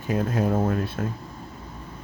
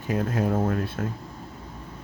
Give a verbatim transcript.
can't handle anything.